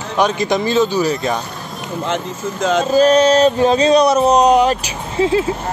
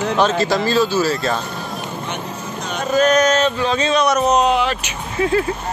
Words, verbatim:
और कितना मीलो दूर है क्या? अरे ब्लॉगिंग ओवर व्हाट